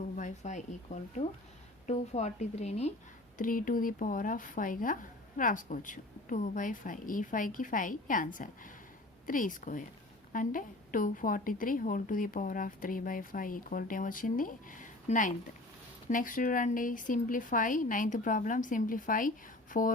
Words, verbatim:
By five equal to two forty త్రీని three to the power of ఫైవ్గా రాసుకోవచ్చు. Two by five, ఈ ఫైవ్కి five cancel, three square అంటే two forty three whole to the power of three by five equal to ఏమొచ్చింది ninth. Next చూడండి simplify, ninth problem simplify four